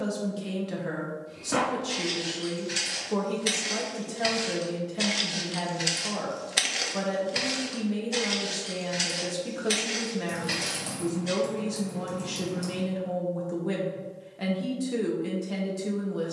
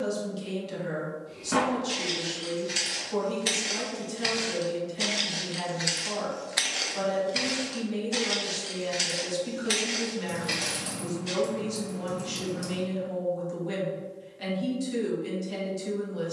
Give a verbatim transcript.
husband came to her, somewhat sheepishly, for he was like to tell her the intentions he had in his heart. But at length he made her understand that just because he was married was no reason why he should remain at home with the women, and he too intended to enlist